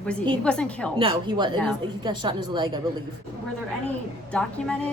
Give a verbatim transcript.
Was he? He wasn't killed. No, he wasn't. No. He got shot in his leg, I believe. Were there any documented